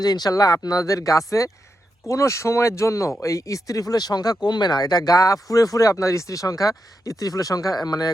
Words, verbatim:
যে ইনশাল্লাহ আপনাদের গাছে কোনো সময়ের জন্য এই স্ত্রী ফুলের সংখ্যা কমবে না। এটা গা ফুরে ফুরে আপনার স্ত্রী সংখ্যা স্ত্রী ফুলের সংখ্যা মানে